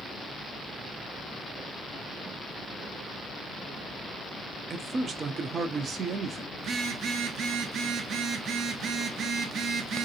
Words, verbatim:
At first I could hardly see anything.